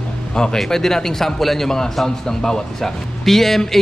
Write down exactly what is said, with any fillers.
Okay, pwede nating sampulan yung mga sounds ng bawat isa. T M A